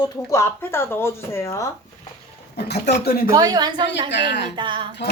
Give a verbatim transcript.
도구 앞에다 넣어주세요. 갔다 왔더니 거의 완성 단계입니다.